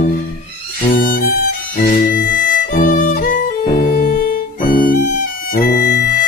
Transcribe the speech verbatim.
(no speech)